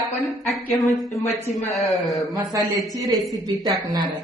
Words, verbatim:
आपण अख्ख्या मच्छी मसाल्याची रेसिपी टाकणार आहे.